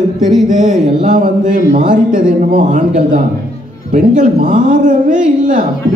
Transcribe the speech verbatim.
தெரியுது எல்லாம் வந்து மாறிட்டது என்னமோ ஆண்கள் தான், பெண்கள் மாறவே இல்லை.